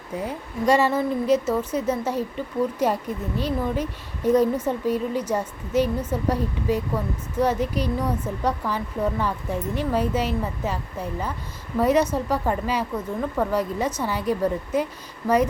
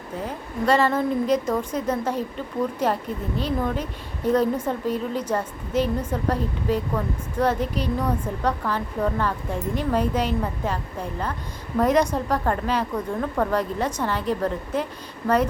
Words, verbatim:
ಈಗ ನಾನು ನಿಮಗೆ ತೋರಿಸಿದಂಥ ಹಿಟ್ಟು ಪೂರ್ತಿ ಹಾಕಿದ್ದೀನಿ ನೋಡಿ. ಈಗ ಇನ್ನೂ ಸ್ವಲ್ಪ ಈರುಳ್ಳಿ ಜಾಸ್ತಿ ಇದೆ, ಇನ್ನೂ ಸ್ವಲ್ಪ ಹಿಟ್ಟು ಬೇಕು ಅನಿಸ್ತು, ಅದಕ್ಕೆ ಇನ್ನೂ ಒಂದು ಸ್ವಲ್ಪ ಕಾರ್ನ್ಫ್ಲೋರ್ನ ಹಾಕ್ತಾಯಿದ್ದೀನಿ. ಮೈದಾ ಏನು ಮತ್ತೆ ಹಾಕ್ತಾಯಿಲ್ಲ. ಮೈದಾ ಸ್ವಲ್ಪ ಕಡಿಮೆ ಹಾಕಿದ್ರೂ ಪರವಾಗಿಲ್ಲ, ಚೆನ್ನಾಗೇ ಬರುತ್ತೆ. ಮೈದಾ